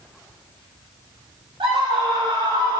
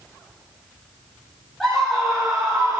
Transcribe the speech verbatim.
(no speech)